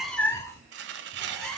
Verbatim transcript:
(no speech)